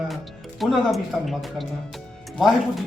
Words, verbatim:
ਉਹਨਾਂ ਦਾ ਵੀ ਧੰਨਵਾਦ ਕਰਦਾ। ਵਾਹਿਗੁਰੂ ਜੀ।